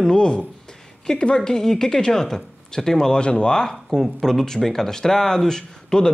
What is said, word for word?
novo. O que que vai, e o que que adianta? Você tem uma loja no ar, com produtos bem cadastrados, toda